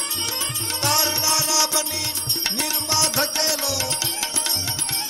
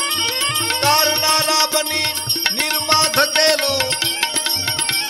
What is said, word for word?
તારનારા બની નિર્મા ધકેલો